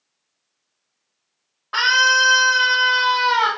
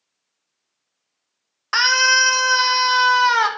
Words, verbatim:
(no speech)